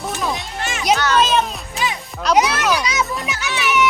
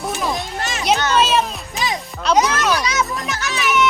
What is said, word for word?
Puno. Yan po yung abuno. Abuno kami.